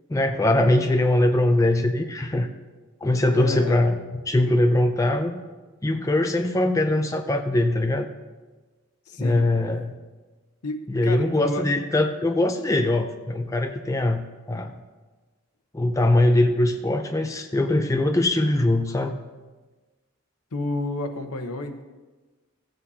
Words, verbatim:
né? Claramente virei uma LeBronzete ali. Comecei a torcer para o time que o LeBron tava. E o Curry sempre foi uma pedra no sapato dele, tá ligado? Sim. É... E, e aí cara, eu não gosto tu... dele tanto. Eu gosto dele, óbvio. É um cara que tem a, a, o tamanho dele pro esporte, mas eu prefiro outro estilo de jogo, sabe? Tu acompanhou, hein?